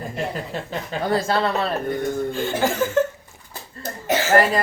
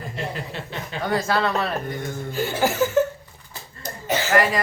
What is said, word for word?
અમે સાના માણસ કાંઈ